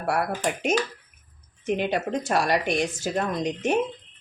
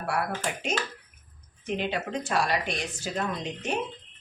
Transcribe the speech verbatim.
బాగా పట్టి తినేటప్పుడు చాలా టేస్ట్గా ఉండిద్ది.